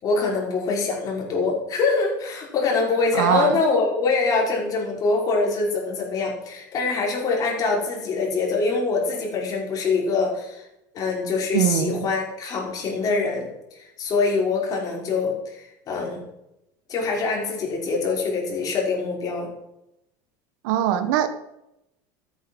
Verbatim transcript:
我可能不会想那么多，我可能不会想哦，那啊，我我也要挣这么多，或者是怎么怎么样，但是还是会按照自己的节奏，因为我自己本身不是一个，嗯，就是喜嗯，欢躺平的人，所以我可能就，嗯，就还是按自己的节奏去给自己设定目标。哦，那